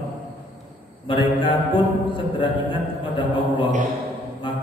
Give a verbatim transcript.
mereka pun segera ingat kepada Allah,